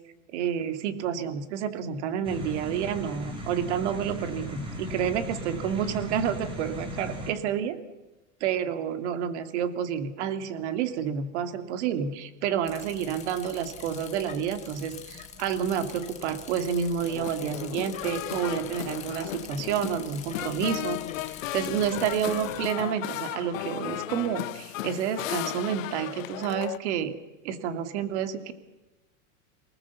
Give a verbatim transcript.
eh, situaciones que se presentan en el día a día, no, ahorita no me lo permiten. Y créeme que estoy con muchas ganas de poder sacar ese día, pero no, no me ha sido posible. Adicional, listo, yo no puedo hacer posible, pero van a seguir andando las cosas de la vida, entonces algo me va a preocupar o ese mismo día o al día siguiente, o voy a tener alguna situación o algún compromiso. Entonces no estaría uno plenamente, o sea, a lo que voy es como ese descanso mental que tú sabes que estás haciendo eso y que